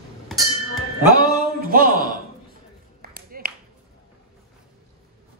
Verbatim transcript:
Round one.